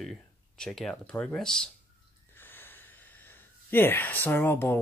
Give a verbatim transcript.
to check out the progress. Yeah, so I'll bottle